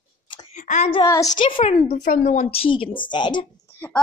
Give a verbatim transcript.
And uh, it's different from the one Tegan said.